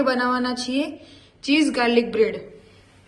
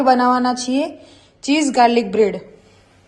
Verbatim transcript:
બનાવવાના છીએ cheese garlic bread.